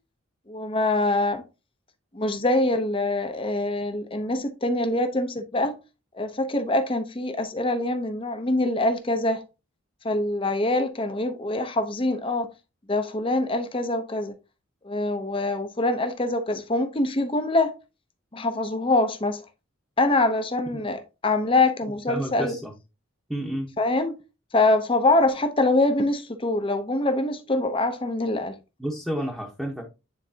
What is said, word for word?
وما مش زي ال ال الناس التانية اللي هي تمسك بقى. فاكر بقى كان في أسئلة اللي هي من النوع مين اللي قال كذا، فالعيال كانوا يبقوا ايه حافظين اه ده فلان قال كذا وكذا وفلان قال كذا وكذا، فممكن في جملة محفظوهاش مثلا، أنا علشان عاملاها كمسلسل فاهم، فبعرف حتى لو هي بين السطور، لو جملة بين السطور ببقى عارفة مين اللي قال. بص، وانا حرفيا